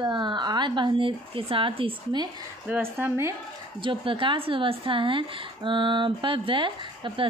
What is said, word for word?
आय बढ़ने के साथ इसमें व्यवस्था में जो प्रकाश व्यवस्था है पर व्यय का